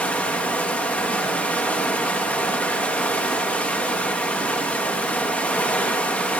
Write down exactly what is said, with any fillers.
(no speech)